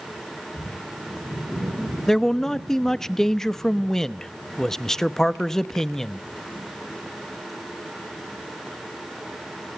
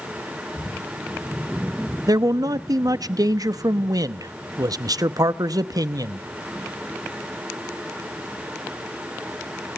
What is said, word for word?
There will not be much danger from wind, was Mister Parker's opinion.